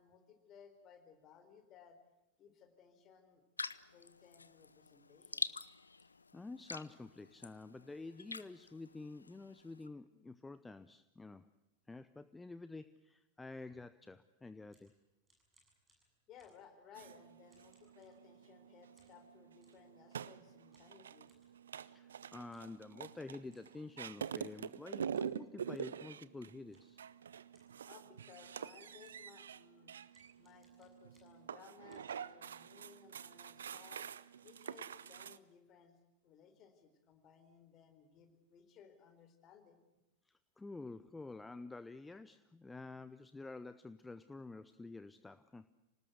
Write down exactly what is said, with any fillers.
multiplexed by the value that keeps attention retain representation. Uh, it sounds complex, uh, but the idea is within, you know, it's within importance, you know. Yes, but inevitably, I gotcha, I got it. Yeah, ri- right. And then multiply attention heads capture different aspects simultaneously. And the multi-headed attention, okay, why, why multiply multiple heads? Uh, because artists might, mm, might focus on grammar, other meaning, and style. Each head explaining different relationships, combining them give richer understanding. Cool, cool. And the layers, uh, because there are lots of transformers layer stuff. Huh?